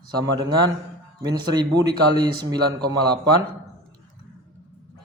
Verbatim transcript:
sama dengan min seribu dikali sembilan koma delapan